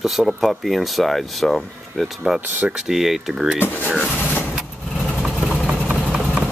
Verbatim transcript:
this little puppy inside, so it's about sixty-eight degrees in here.